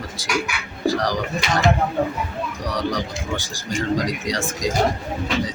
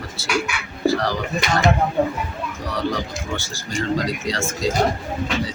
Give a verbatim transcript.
হচ্ছে শাহবাগ থানায়। তো আল্লাহ পাকের অশেষ মেহেরবানিতে আজকে